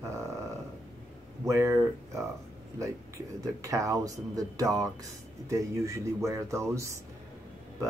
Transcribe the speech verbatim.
uh, wear uh, like the cows and the dogs, they usually wear those. But